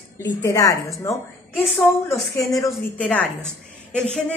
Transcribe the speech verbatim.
literarios, ¿no? ¿Qué son los géneros literarios? El género